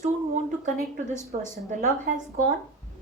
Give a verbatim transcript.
don't want to connect to this person. The love has gone,